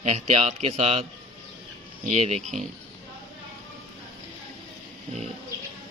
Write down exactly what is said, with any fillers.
एहतियात के साथ। ये देखें, ये